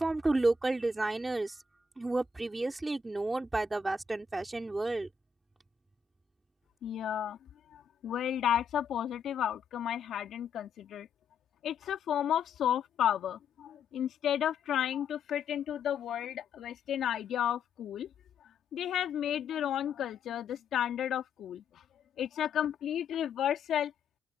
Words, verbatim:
platform to local designers who were previously ignored by the Western fashion world. Yeah, well, that's a positive outcome I hadn't considered. It's a form of soft power. Instead of trying to fit into the world Western idea of cool, they have made their own culture the standard of cool. It's a complete reversal